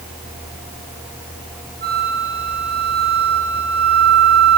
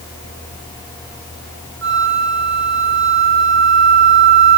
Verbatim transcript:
(no speech)